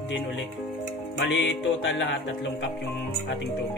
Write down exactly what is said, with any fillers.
din ulit. Bali total lahat tatlong cup yung ating tubig.